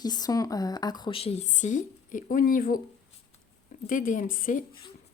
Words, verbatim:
qui sont euh, accrochés ici. Et au niveau des D M C,